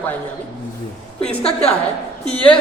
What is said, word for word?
पाएंगे अभी। तो इसका क्या है कि ये